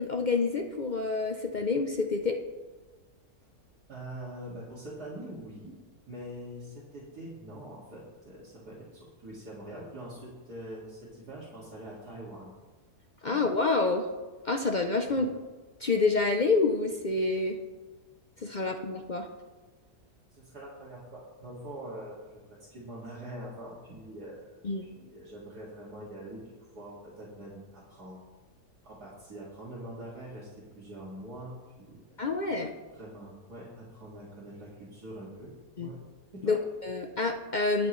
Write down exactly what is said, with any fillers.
organisé pour euh, cette année ou cet été? Euh, ben, pour cette année, oui, mais cet été, non, en fait. Euh, ça va être surtout ici à Montréal. Puis là, ensuite, euh, cet hiver, je pense aller à Taïwan. Ah, waouh! Ah, ça doit être vachement. Tu es déjà allé ou c'est. Ce sera la première fois? Ce serait la première fois. Dans le fond, euh, je vais pratiquer le mandarin avant, puis, euh, Mm. puis euh, j'aimerais vraiment y aller, puis pouvoir peut-être même apprendre, en partie, apprendre le mandarin, rester plusieurs mois, puis Ah ouais! vraiment, ouais, apprendre à connaître la culture un peu. Mm. Ouais. Et Donc, toi? euh, ah, euh,